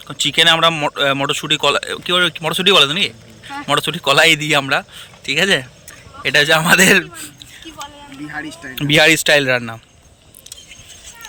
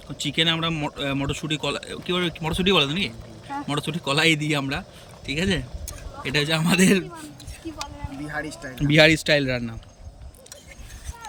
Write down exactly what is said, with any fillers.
চিকেনে আমরা মটরশুঁটি কলা কী বলে মটরশুঁটি বলে তো নাকি মটরশুঁটি কলাই দিই আমরা, ঠিক আছে। এটা হচ্ছে আমাদের বিহারি স্টাইল বিহারি স্টাইল রান্না।